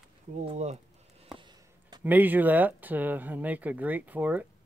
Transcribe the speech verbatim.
we'll uh, measure that uh, and make a grate for it.